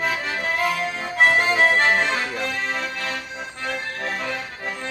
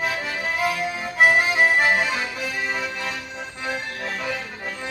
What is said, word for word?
(no speech)